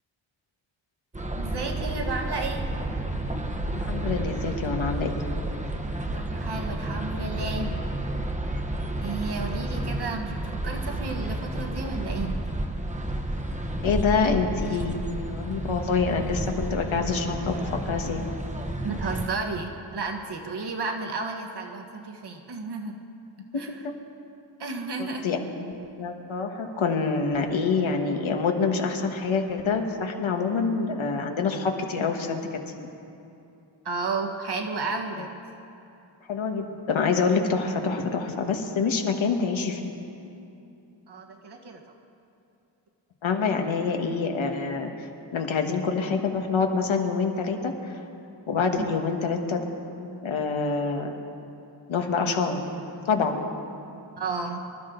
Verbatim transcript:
ازيك يا هبه عامله ايه؟ الحمد لله. ازيك يا وانا عامله ايه؟ حلو الحمد لله. ايه قوليلي كده، مش بتفكري تسافري الفتره دي ولا ايه؟ ايه ده انتي؟ والله انا لسه كنت بجهز الشنطه وبفكر اسافر. بتهزري؟ لا انتي تقوليلي بقى من الاول يا سلمى هتسافري فين؟ بصي احنا بصراحه كنا ايه يعني مودنا مش احسن حاجه كده، فاحنا عموما آه، عندنا صحاب كتير قوي في سانت كاترين. اه حلو قوي ده. حلوه جدا، انا عايزه اقول لك تحفه تحفه تحفه، بس مش مكان تعيشي فيه. اه ده كده كده طبعا. فاهمه يعني هي ايه آه، احنا مجهزين كل حاجه نروح نقعد مثلا يومين ثلاثه، وبعد اليومين ثلاثه آه نروح بقى شرم طبعا. اه